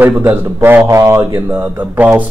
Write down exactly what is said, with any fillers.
labeled as the ball hog and the, the ball